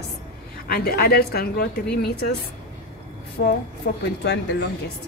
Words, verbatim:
and the adults can grow three meters, four, four point one the longest.